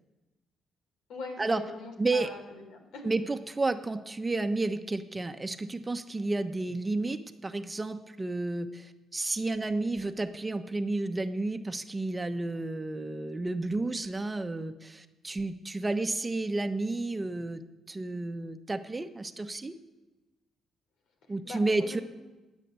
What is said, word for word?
Ouais, Alors, c'est bon, mais ça ça va bien. mais pour toi, quand tu es ami avec quelqu'un, est-ce que tu penses qu'il y a des limites? Par exemple, heu, si un ami veut t'appeler en plein milieu de la nuit parce qu'il a le le blues là, heu, tu tu vas laisser l'ami, heu, te t'appeler à cette heure-ci? Ou tu Bah, mets tu heu